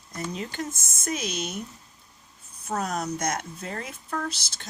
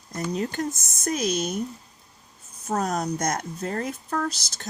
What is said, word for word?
And you can see from that very first